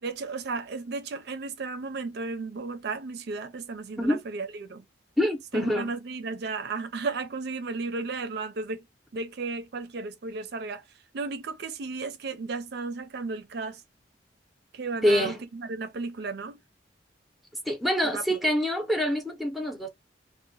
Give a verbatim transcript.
De hecho, o sea, es, de hecho, en este momento en Bogotá, en mi ciudad, están haciendo la Ujú, Feria del Libro. Entonces, tengo ujú. ganas de ir allá a, a conseguirme el libro y leerlo antes de, de que cualquier spoiler salga. Lo único que sí vi es que ya están sacando el cast que van a Sí, utilizar en la película, ¿no? sí, bueno, sí, Rápido. cañón, pero al mismo tiempo nos gustó.